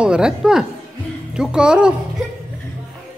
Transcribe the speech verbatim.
Rätt va? Tu coro?